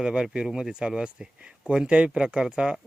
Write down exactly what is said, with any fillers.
बार पेरूमध्ये चालू असते. कोणत्याही प्रकारचा